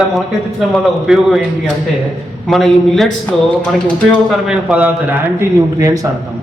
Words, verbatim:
మొలకెత్తించడం వల్ల ఉపయోగం ఏంటి అంటే మన ఈ మిల్లెట్స్లో మనకి ఉపయోగకరమైన పదార్థాలు యాంటీ న్యూట్రియంట్స్ అంటాం.